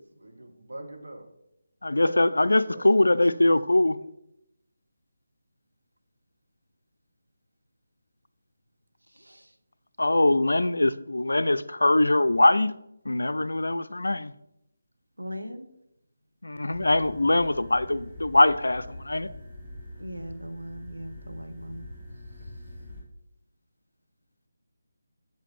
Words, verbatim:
Buck it up. I guess that I guess it's cool that they still cool. Oh, Lynn is Lynn is Persia White. Never knew that was her name. Lynn? Mm-hmm. And Lynn was a white, the, the white passing one, ain't it? Yeah.